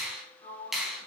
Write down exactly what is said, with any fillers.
(no speech)